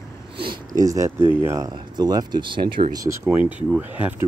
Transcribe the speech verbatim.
is that the uh, the left of center is just going to have to